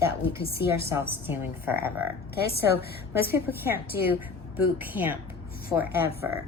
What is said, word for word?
that we could see ourselves doing forever. Okay, so most people can't do boot camp forever.